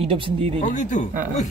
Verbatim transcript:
hidup sendiri. Oh gitu. Uh.